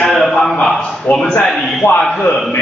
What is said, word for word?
的方法，我们在理化课每